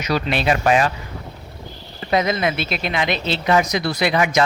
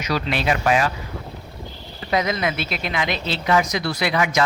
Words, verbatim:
Shoot नहीं कर पाया। पैदल नदी के किनारे एक घाट से दूसरे घाट जा